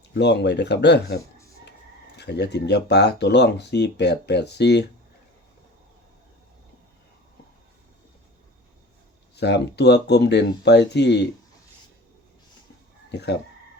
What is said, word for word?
ล่องไว้นะครับเด้อครับขยะถิ่มยาปลาตัวล่องสี่แปดแปดสี่สามตัวกลมเด่นไปที่นี่ครับ